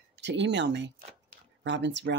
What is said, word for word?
to email me, Robin Brown